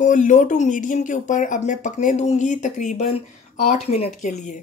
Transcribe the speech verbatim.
तो लो to medium के ऊपर अब मैं पकने दूंगी तकरीबन आठ मिनट के लिए।